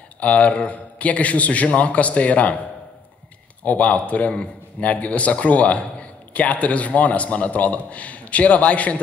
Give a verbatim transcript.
Ar kiek iš jūsų žino, kas tai yra? O, wow, turim netgi visą krūvą. Keturis žmonės, man atrodo. Čia yra vaikščiojantys